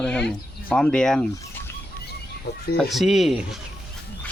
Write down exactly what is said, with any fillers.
อะไรครับนี่หอมแดงผักชี